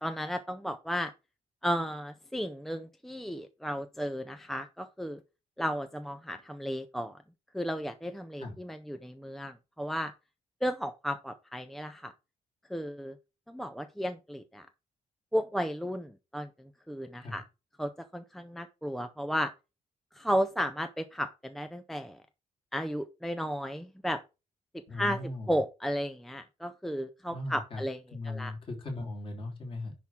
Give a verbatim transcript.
ตอนนั้นน่ะต้องบอกว่าเอ่อสิ่งหนึ่งที่เราเจอนะคะก็คือเราอะจะมองหาทำเลก่อนคือเราอยากได้ทำเลที่ครับมันอยู่ในเมืองเพราะว่าเรื่องของความปลอดภัยเนี่ยแหละค่ะคือต้องบอกว่าที่อังกฤษอะพวกวัยรุ่นตอนกลางคืนน่ะค่ะครับเขาจะค่อนข้างน่ากลัวเพราะว่าเขาสามารถไปผับกันได้ตั้งแต่อายุน้อยๆแบบอ๋สิบห้า สิบหกออะไรอย่างเงี้ยก็คือเข้าอ๋อผับอะไรอย่างงี้กันแล้ว คือคะนองเลยเนาะใช่ไหมครับ